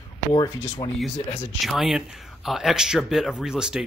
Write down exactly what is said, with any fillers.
or if you just want to use it as a giant uh, extra bit of real estate